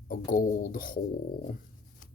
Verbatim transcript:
A gold hole.